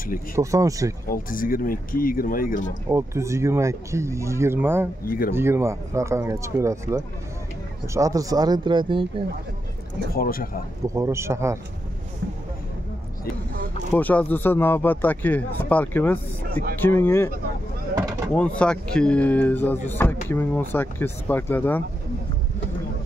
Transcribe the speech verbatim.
to'qson uchlik. olti yuz yigirma ikki yigirma yigirma. olti yuz yigirma ikki yigirma yigirma raqamga chiqarasizlar. O'sha adresi Arendra ayting ekan. Buxoro shahar. Buxoro shahar. Xo'sh, aziz do'stlar, navbatdagi Sparkimiz ikki ming o'n sakkiz, aziz do'stlar, ikki ming o'n sakkiz Sparklardan